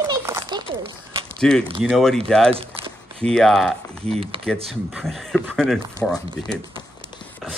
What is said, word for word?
He makes stickers. Dude, you know what he does? He uh he gets them printed printed for him, dude.